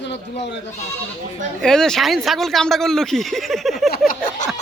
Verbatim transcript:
এই যে শাহিন ছাগল কামটা করলো কি?